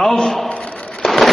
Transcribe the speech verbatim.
Auf!